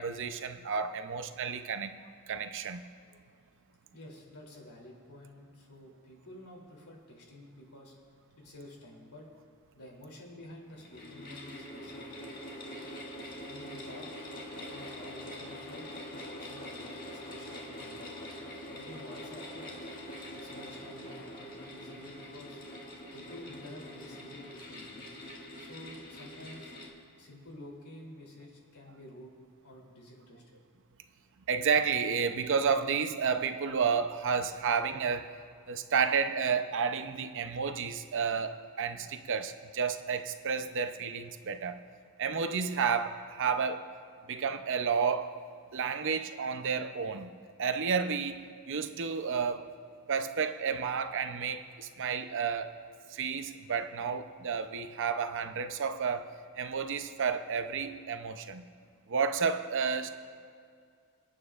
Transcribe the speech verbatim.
conversation or emotionally connect connection. Yes, that's a valid point. So people now prefer texting because it saves time, but the emotion behind the speaking remains the same. When we talk, we always prefer in-person dialogue, especially in work. In WhatsApp chat, it's much convenient and easier because people interact basically instantly. So sometimes simple okay message can be rude or disinterested. Exactly, uh, because of these, uh, people uh, has having uh, started uh, adding the emojis uh, and stickers just express their feelings better. Emojis have have a, become a law language on their own. Earlier, we used to uh, perspect a mark and make smile uh, face, but now uh, we have a hundreds of uh, emojis for every emotion. WhatsApp uh,